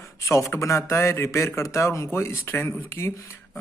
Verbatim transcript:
soft बनाता है, repair करता है और उनको स्ट्रेंथ, उसकी